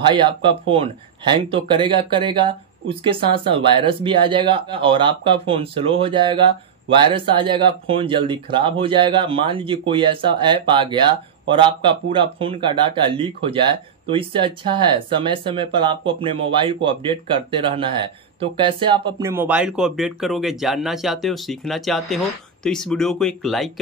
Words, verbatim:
भाई आपका phone hang तो करेगा करेगा उसके साथ साथ वायरस भी आ जाएगा और आपका फोन स्लो हो जाएगा, वायरस आ जाएगा, फोन जल्दी खराब हो जाएगा। मान लीजिए कोई ऐसा ऐप आ गया और आपका पूरा फोन का डाटा लीक हो जाए, तो इससे अच्छा है समय समय पर आपको अपने मोबाइल को अपडेट करते रहना है। तो कैसे आप अपने मोबाइल को अपडेट करोगे, जानना चाहते हो, सीखना चाहते हो, तो इस वीडियो को एक लाइक